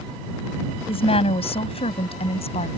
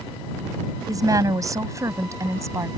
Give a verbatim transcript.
His manner was so fervent and inspiring.